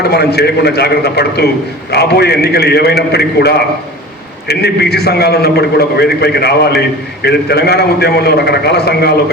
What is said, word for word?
మనం చేయకుండా జాగ్రత్త పడుతూ రాబోయే ఎన్నికలు ఏవైనప్పటికీ కూడా ఎన్ని బీసీ సంఘాలు ఉన్నప్పటికీ కూడా ఒక వేదికపైకి రావాలి. ఏదైతే తెలంగాణ ఉద్యమంలో రకరకాల సంఘాలు